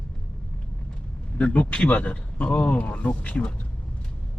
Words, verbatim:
লক্ষ্মী বাজার। ও লক্ষ্মী বাজার।